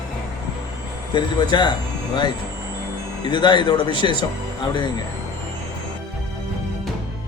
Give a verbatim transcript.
தெரிஞ்சு போச்சா? ரைட், இதுதான் இதோட விசேஷம். அப்படிங்க.